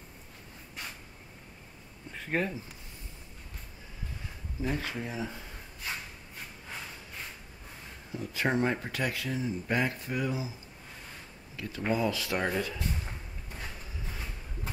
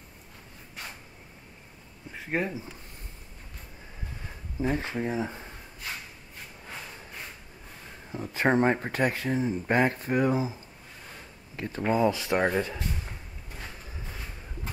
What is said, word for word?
Looks good. Next we got a little termite protection and backfill. Get the wall started.